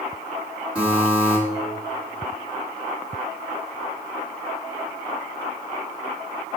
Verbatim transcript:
(no speech)